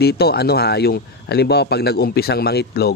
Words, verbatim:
Dito ano ha, yung halimbawa pag nag-umpisang mangitlog,